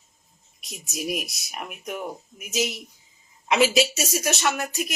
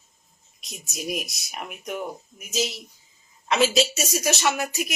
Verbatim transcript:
কি জিনিস, আমি তো নিজেই আমি দেখতেছি তো সামনের থেকে